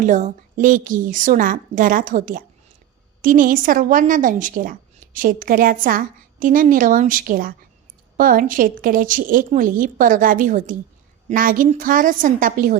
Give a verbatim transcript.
मुलं लेकी सुना घरात होत्या. तिने सर्वांना दंश केला. शेतकऱ्याचा तिनं निर्वंश केला. पण शेतकऱ्याची एक मुलगी परगावी होती. नागिन फारच संतापली होती.